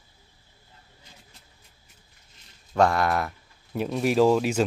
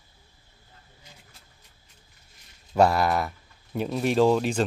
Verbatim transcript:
Và những video đi rừng